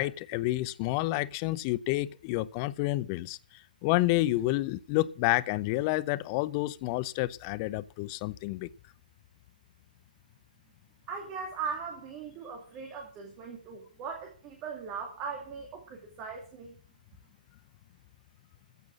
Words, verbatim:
right? Every small actions you take, your confidence builds. One day you will look back and realize that all those small steps added up to something big. I guess I have been too afraid of judgment too. What if people laugh at me or criticize me?